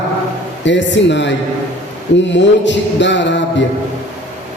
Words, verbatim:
é Sinai, um monte da Arábia.